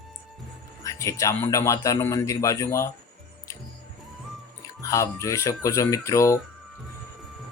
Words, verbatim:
આ છે ચામુંડા માતાનું મંદિર બાજુમાં આપ જોઈ શકો છો મિત્રો।